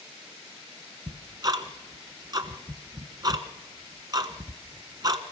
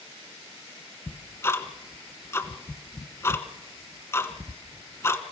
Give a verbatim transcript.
(no speech)